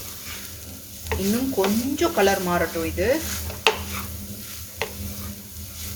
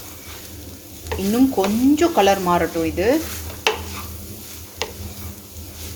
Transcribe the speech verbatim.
இன்னும் கொஞ்சம் கலர் மாறட்டும் இது.